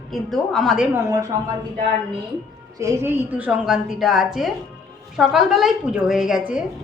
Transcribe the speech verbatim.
কিন্তু আমাদের মঙ্গল সংক্রান্তিটা আর নেই, সেই সেই ঋতু সংক্রান্তিটা আছে। সকালবেলায় পুজো হয়ে গেছে।